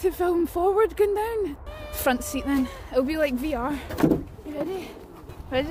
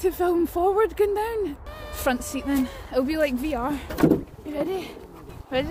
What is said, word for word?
to film forward going down. Front seat then. It'll be like V R. You ready? Ready?